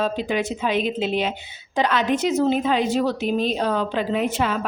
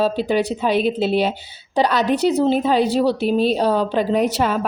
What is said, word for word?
पितळेची थाळी घेतलेली आहे। तर आधीची जुनी थाळी जी होती मी प्रज्ञाईच्या